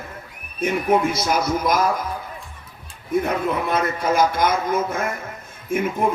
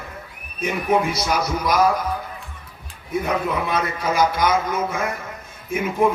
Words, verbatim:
इनको भी साधुवाद। इधर जो हमारे कलाकार लोग हैं इनको